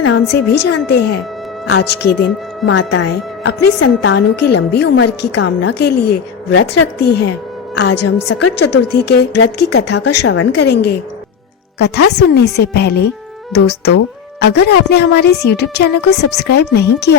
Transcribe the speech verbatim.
नाम से भी जानते हैं। आज के दिन माताएं अपने संतानों की लंबी उम्र की कामना के लिए व्रत रखती हैं। आज हम सकट चतुर्थी के व्रत की कथा का श्रवण करेंगे। कथा सुनने से पहले दोस्तों, अगर आपने हमारे इस यूट्यूब चैनल को सब्सक्राइब नहीं किया